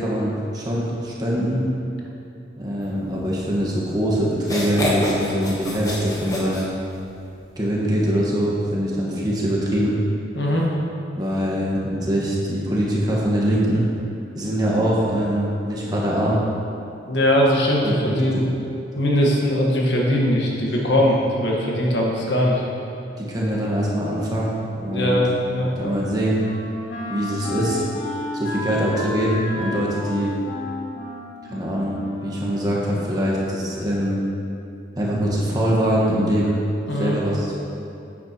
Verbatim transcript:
kann man schon spenden, ähm, aber ich finde so große Beträge, wenn die Hälfte von meinem Gewinn geht oder so, finde ich dann viel zu übertrieben. Mhm. Weil an sich die Politiker von den Linken, die sind ja auch ähm, nicht gerade arm. Ja, das stimmt, die verdienen mindestens, also die verdienen nicht, die bekommen, weil verdient haben es gar nicht. Die können ja dann erstmal anfangen und ja, ja. dann mal sehen, wie es ist, so viel Geld abzugeben an Leute, die, keine Ahnung, wie ich schon gesagt habe, vielleicht das, ähm, einfach nur zu faul waren, um dem selber was